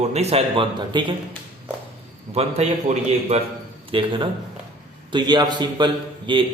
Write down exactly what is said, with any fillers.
Four नहीं शायद one था, ठीक है वन था या फोर, ये एक बार देख लेना। तो ये आप सिंपल ये